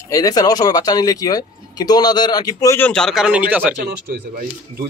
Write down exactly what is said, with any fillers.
এই দেখছেন অসময়ে বাচ্চা নিলে কি হয়, কিন্তু ওনাদের আর কি প্রয়োজন, যার কারণে নিতে আসে। নষ্ট হয়েছে ভাই, দুই